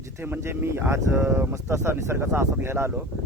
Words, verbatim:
जिथे म्हणजे मी आज मस्त असा निसर्गाचा आस्वाद घ्यायला आलो.